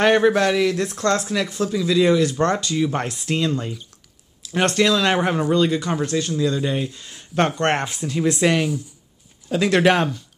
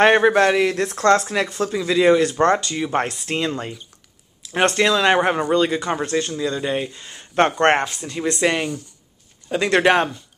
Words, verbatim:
Hi everybody, this Class Connect flipping video is brought to you by Stanley. Now Stanley and I were having a really good conversation the other day about graphs, and he was saying, I think they're dumb.